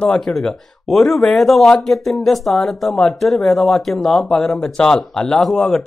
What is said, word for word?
പ്രശ്നമാക്കിയിടുക. ഒരു വേദവാക്യത്തിൻ്റെ സ്ഥാനത്ത് മറ്റൊരു വേദവാക്യം നാം പകരം വെച്ചാൽ, അല്ലാഹു ആകട്ടെ